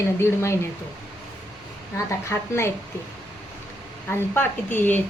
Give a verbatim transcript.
दीड महिन्यातून आता खात नाहीत ते. आणि पा किती